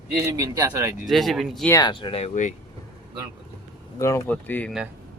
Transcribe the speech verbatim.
JCB ને ક્યાં ચડાવી દીધું જેસીબી ને ક્યાં ચડાવ્યું એ ગણપતિ ગણપતિ ને